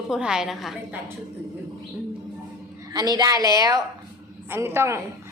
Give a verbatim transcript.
ผู้ไทยนะคะไม่ตัดชุดอื่นอันนี้ได้แล้วอันนี้ต้อง